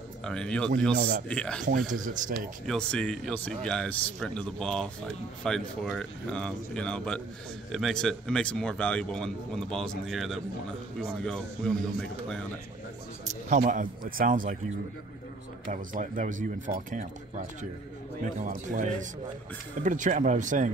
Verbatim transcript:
I mean, you'll, when you you'll know that yeah. point is at stake. You'll see, you'll see guys sprinting to the ball, fighting, fighting for it. Um, you know, but it makes it, it makes it more valuable when, when the ball's in the air that we want to, we want to go, we want to go make a play on it. How much? It sounds like you. That was like that was you in fall camp last year, making a lot of plays. But, a tra but I was saying.